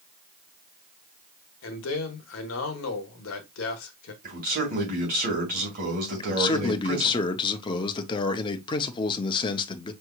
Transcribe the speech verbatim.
And then I now know that death can... It would certainly be absurd to suppose that there are certainly be absurd to suppose that there are innate principles in the sense that